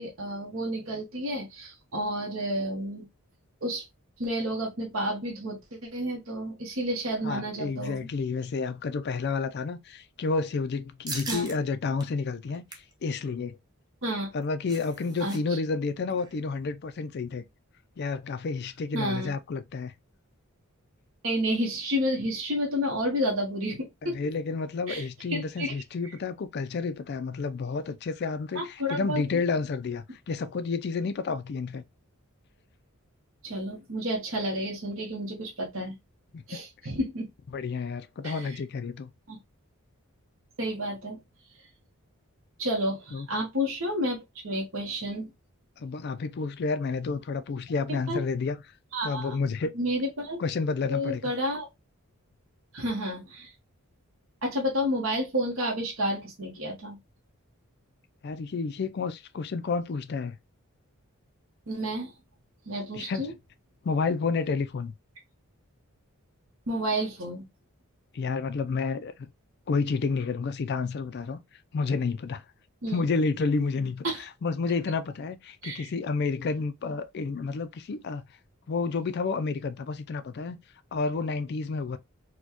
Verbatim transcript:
अ, वो निकलती है। और अम, उसमें लोग अपने पाप भी धोते हैं, तो इसीलिए शायद हाँ माना जाता हो। Exactly exactly. वैसे आपका जो पहला वाला था ना कि वो शिव जी की जी की हाँ अ, जटाओं से निकलती हैं, इसलिए। हाँ। और बाकी आपने जो तीनों अच्छा। रीजन दिए थे ना वो तीनों हंड्रेड परसेंट सही थे। यार काफी हिस्ट्री की नॉलेज है हाँ। आपको, लगता है। नहीं नहीं, हिस्ट्री में हिस्ट्री में तो मैं और भी ज्यादा बुरी हूँ। अरे लेकिन मतलब history in the sense, history. History भी पता है आपको, कल्चर भी पता है, मतलब बहुत अच्छे से आपने हाँ, थोड़ा एकदम बहुत डिटेल्ड तो। आंसर दिया। ये सबको ये चीजें नहीं पता होती है इनफैक्ट। चलो, मुझे अच्छा लगा ये सुन के कि मुझे कुछ पता है। बढ़िया है यार, पता होना चाहिए खैर ये तो। हाँ, सही बात है। चलो, तो आप पूछ रहे हो, मैं पूछूं एक क्वेश्चन? अब आप ही पूछ लो यार, मैंने तो थोड़ा पूछ लिया, आपने मेरे आंसर पास दे दिया, तो अब हाँ, मुझे मेरे पास क्वेश्चन बदलना अ, पड़ेगा। बड़ा। हाँ हाँ। अच्छा बताओ, मोबाइल फोन का आविष्कार किसने किया था? यार ये ये कौन क्वेश्चन कौन पूछता है? मैं मैं पूछती यार हूँ। मोबाइल फोन या टेलीफोन? Mobile phone. यार मतलब मैं कोई चीटिंग नहीं करूंगा, सीधा आंसर बता रहा हूँ, मुझे नहीं पता। हम्म। मुझे लिटरली मुझे नहीं पता। बस मुझे इतना पता है कि किसी अमेरिकन मतलब किसी अ, वो जो भी था वो अमेरिकन था, बस इतना पता है। और वो नाइंटीज़ में हुआ